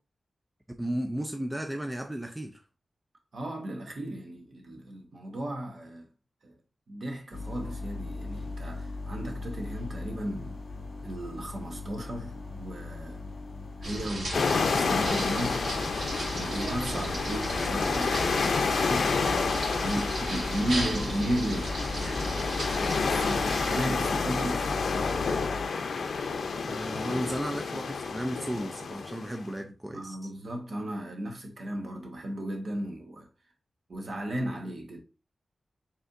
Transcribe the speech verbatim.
الموسم ده تقريبا هي قبل الاخير. اه قبل الاخير، يعني ال- الموضوع آه، آه، ضحك خالص. يعني يعني انت عندك توتنهام تقريبا ال خمستاشر، وهي وباريس سان جيرمان بينافسوا على الهبوط دلوقتي. م- مين مين منافس لتوتنهام. آه، انا من زمان عندك واحد في توتنهام سون الصراحه، عشان بحبه لعيب آه كويس. بالظبط، انا نفس الكلام برضو بحبه جدا و... وزعلان عليه جدا.